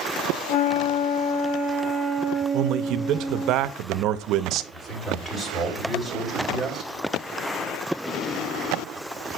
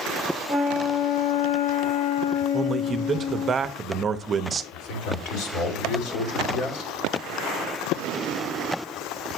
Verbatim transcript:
Only he'd been to the back of the North Wind. I think I'm too small to be a soldier, he asked.